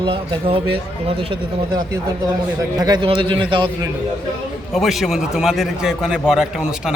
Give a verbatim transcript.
দেখা হবে তোমাদের সাথে, তোমাদের আত্মীয়তার কথা মনে থাকে। ঢাকায় তোমাদের জন্য দাওয়াত রইল। অবশ্যই বন্ধু, তোমাদের যে ওখানে বড় একটা অনুষ্ঠান